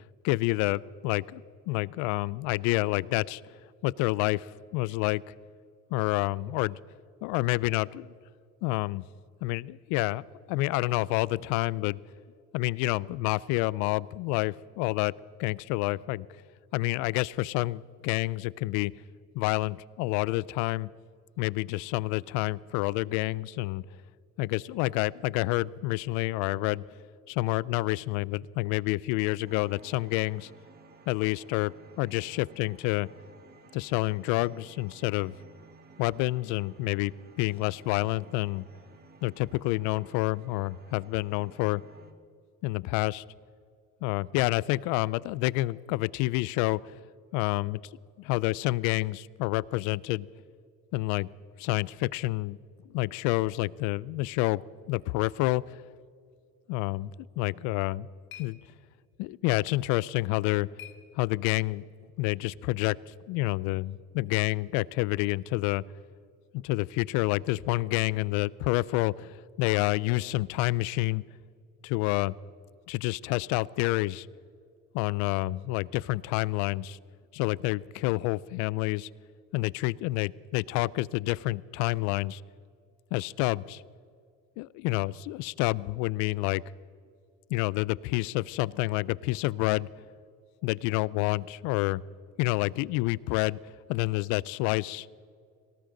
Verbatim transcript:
give you the like like um, idea, like that's what their life was like, or um, or or maybe not. Um, I mean, yeah. I mean, I don't know if all the time, but I mean, you know, mafia, mob life, all that gangster life. I, I mean, I guess for some gangs it can be violent a lot of the time, maybe just some of the time for other gangs. And I guess, like I like I heard recently, or I read somewhere, not recently, but like maybe a few years ago, that some gangs, at least, are are just shifting to to selling drugs instead of weapons, and maybe being less violent than they're typically known for or have been known for in the past. Uh, yeah, and I think um, I'm thinking of a T V show, um, it's how the some gangs are represented in like science fiction like shows, like the the show The Peripheral. Um, like, uh, yeah, it's interesting how they're how the gang, they just project, you know, the the gang activity into the into the future. Like this one gang in The Peripheral, they uh, used some time machine to uh, to just test out theories on uh, like different timelines. So like they kill whole families, and they treat and they they talk as the different timelines as stubs. You know, a stub would mean like, you know, they're the piece of something, like a piece of bread that you don't want, or you know, like you eat bread and then there's that slice